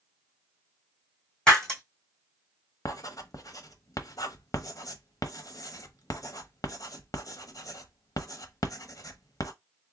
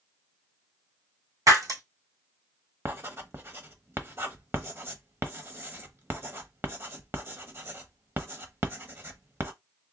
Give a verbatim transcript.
(no speech)